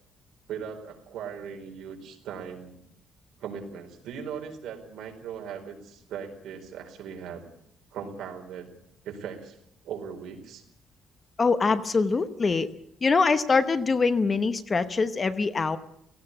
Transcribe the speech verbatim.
without acquiring huge time commitments. Do you notice that micro habits like this actually have compounded effects over weeks? Oh, absolutely. You know, I started doing mini stretches every hour.